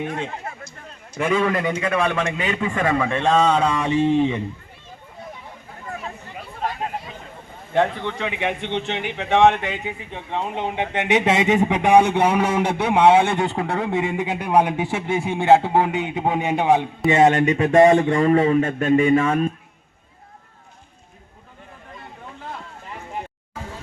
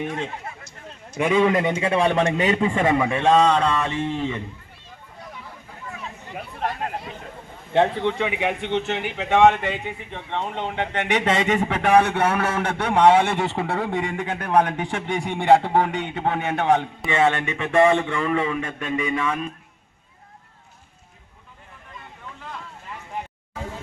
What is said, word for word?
రెడీగా ఉండండి, ఎందుకంటే వాళ్ళు మనకి నేర్పిస్తారనమాట ఎలా ఆడాలి అని. కలిసి కూర్చోండి, కలిసి కూర్చోండి. పెద్దవాళ్ళు దయచేసి గ్రౌండ్ లో ఉండొద్దండి, దయచేసి పెద్దవాళ్ళు గ్రౌండ్ లో ఉండొద్దు, మా వాళ్ళే చూసుకుంటారు. మీరు ఎందుకంటే వాళ్ళని డిస్టర్బ్ చేసి మీరు అటు పోండి ఇటు పోండి అంటే వాళ్ళు చేయాలండి. పెద్దవాళ్ళు గ్రౌండ్ లో ఉండొద్దండి. నా